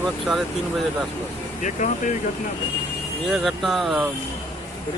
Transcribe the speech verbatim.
लगभग साढ़े तीन बजे के आसपास। ये कहाँ पे घटना पे? ये घटना